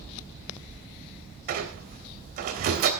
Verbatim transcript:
(no speech)